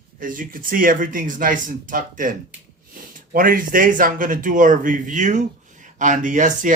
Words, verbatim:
As you can see, everything's nice and tucked in. One of these days, I'm going to do a review on the S C